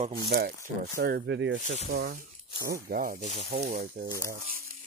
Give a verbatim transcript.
Welcome back to our third video so far. Oh god, there's a hole right there.